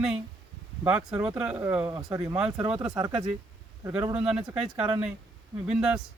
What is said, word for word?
नाही, भाग सर्वत्र सॉरी माल सर्वत्र सारखाच आहे, तर गडबडून जाण्याचं काहीच कारण नाही. तुम्ही बिंदास